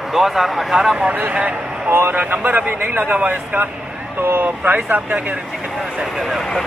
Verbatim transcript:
दो हज़ार अठारह मॉडल है और नंबर अभी नहीं लगा हुआ इसका। तो प्राइस आप क्या कह रहे हैं, कितने में सेल कर रहे हैं?